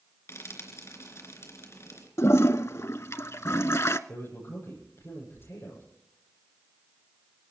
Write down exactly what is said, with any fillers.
There was Mukoki peeling potatoes.